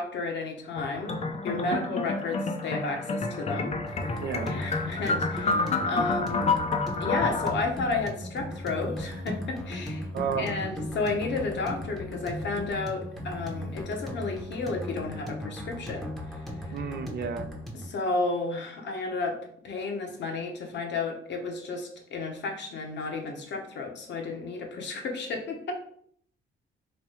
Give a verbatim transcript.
doctor at any time. Your medical records, they have access to them. Yeah. And, um, yeah, so I thought I had strep throat. um, and so I needed a doctor because I found out um, it doesn't really heal if you don't have a prescription. Mm, yeah. So I ended up paying this money to find out it was just an infection and not even strep throat, so I didn't need a prescription.